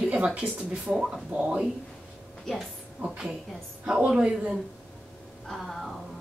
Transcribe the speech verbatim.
You ever kissed before a boy? Yes. Okay. Yes. How old were you then? Um.